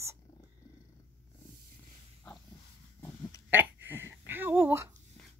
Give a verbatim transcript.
Ow.